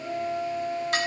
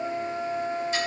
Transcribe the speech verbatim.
(no speech)